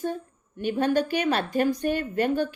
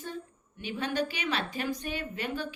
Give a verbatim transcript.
निबंध के माध्यम से व्यंग